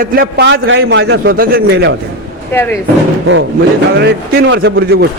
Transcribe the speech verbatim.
त्यातल्या पाच गायी माझ्या स्वतःच्याच मेल्या होत्या त्यावेळेस. हो, म्हणजे साधारण एक तीन वर्षापूर्वीची गोष्ट.